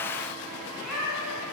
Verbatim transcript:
(no speech)